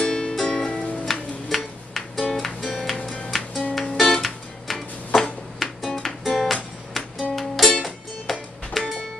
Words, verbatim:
(no speech)